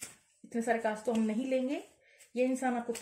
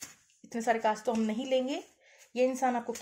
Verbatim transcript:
इतने सारे कास्ट तो हम नहीं लेंगे। ये इंसान आपको